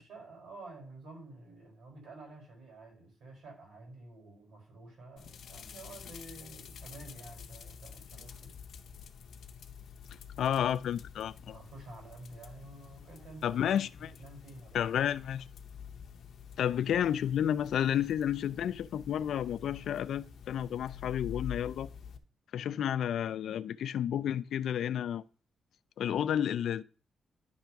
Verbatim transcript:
شقة اه يعني نظام، يعني هو بيتقال عليها شاليه عادي، بس هي شقة عادي ومفروشة يعني، هو زي كباب يعني، ش- شقة شباب كده. اه اه فهمتك اه اه. مفروشة على قد يعني، وكده كده انت طب ماشي بتنام ماشي، بتنام فيها بقى. شغال ماشي. طب بكام؟ شوف لنا مثلا، لان في انا صدقني شفنا في مره موضوع الشقه ده، كنت انا وجماعه اصحابي وقلنا يلا، فشفنا على الابلكيشن بوكينج كده، لقينا الاوضه